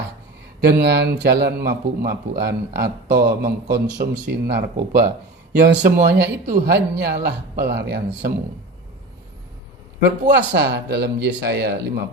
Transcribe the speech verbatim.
dengan jalan mabuk-mabukan atau mengkonsumsi narkoba, yang semuanya itu hanyalah pelarian semu. Berpuasa dalam Yesaya lima puluh